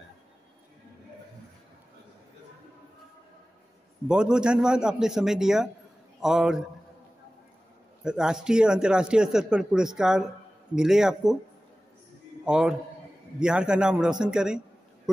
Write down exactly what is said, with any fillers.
बहुत बहुत धन्यवाद, आपने समय दिया और राष्ट्रीय अंतर्राष्ट्रीय स्तर पर पुरस्कार मिले आपको और बिहार का नाम रोशन करें।